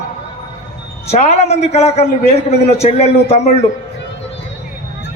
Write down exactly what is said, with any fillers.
చాలా మంది కళాకారులు వేదిక మీద ఉన్న చెల్లెళ్ళు తమ్ముళ్ళు